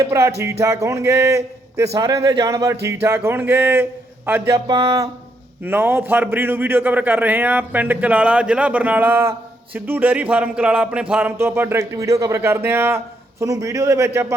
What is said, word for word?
ਭਰਾ ਠੀਕ ਠਾਕ ਹੋਣਗੇ ਤੇ ਸਾਰਿਆਂ ਦੇ ਜਾਨਵਰ ਠੀਕ ਠਾਕ ਹੋਣਗੇ। ਅੱਜ ਆਪਾਂ नौ फरवरी ਨੂੰ ਵੀਡੀਓ ਕਵਰ ਕਰ ਰਹੇ ਹਾਂ। ਪਿੰਡ ਕਲਾਲਾ, ਜ਼ਿਲ੍ਹਾ ਬਰਨਾਲਾ, ਸਿੱਧੂ ਡੇਅਰੀ ਫਾਰਮ ਕਲਾਲਾ ਆਪਣੇ ਫਾਰਮ ਤੋਂ ਆਪਾਂ ਡਾਇਰੈਕਟ ਵੀਡੀਓ ਕਵਰ ਕਰਦੇ ਹਾਂ। ਤੁਹਾਨੂੰ ਵੀਡੀਓ ਦੇ ਵਿੱਚ ਆਪਾਂ